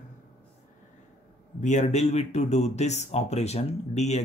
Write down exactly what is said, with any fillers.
we are deal with to do this operation. D